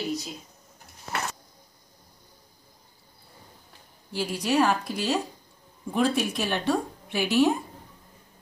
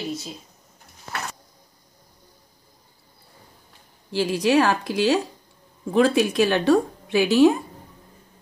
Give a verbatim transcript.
लीजिए, ये लीजिए आपके लिए गुड़ तिल के लड्डू रेडी हैं।